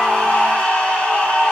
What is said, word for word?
(no speech)